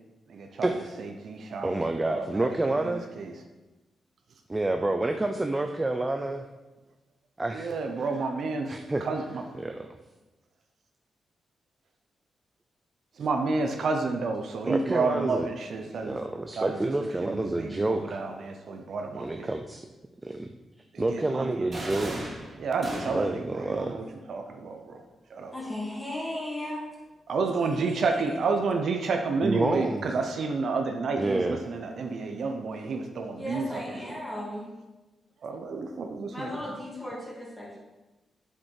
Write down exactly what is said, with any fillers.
Nigga tried to say G Sharp. Oh my God, from North Carolina? Case. Yeah, bro. When it comes to North Carolina, I yeah, bro. My man's cousin. My, yeah. It's my man's cousin though, so North he brought him up and shit. No, respectfully, North Carolina's a joke. Down there, so he brought him when up it comes, man, North Carolina's a joke. Yeah, I just tell you what you talking about, bro. Shut up. Okay, hey. I was going G checking. I was going G check him anyway because I seen him the other night. Yeah. He was listening to N B A Youngboy and he was throwing beats. Yes, I am. Oh, what the fuck was this? My little detour took us